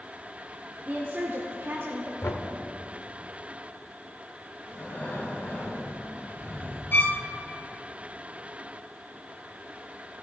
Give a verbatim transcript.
The insurgent passed into the building.